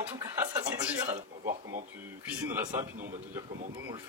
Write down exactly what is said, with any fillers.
En tout cas, ça c'est sûr. On va voir comment tu cuisinerais ça, puis nous on va te dire comment nous on le fait.